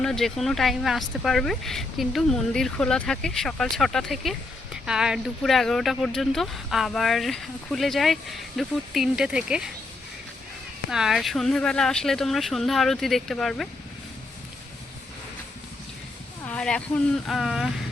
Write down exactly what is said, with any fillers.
যে কোনো টাইমে আসতে পারবে, কিন্তু মন্দির খোলা থাকে সকাল ছটা থেকে আর দুপুর এগারোটা পর্যন্ত, আবার খুলে যায় দুপুর তিনটে থেকে। আর সন্ধেবেলা আসলে তোমরা সন্ধ্যা আরতি দেখতে পারবে। আর এখন